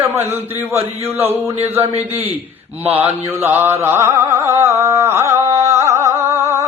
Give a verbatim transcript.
మంత్రి వర్యులవు నిజమిది మాన్యులారా.